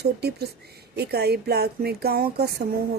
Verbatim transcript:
छोटी इकाई ब्लॉक में गाँवों का समूह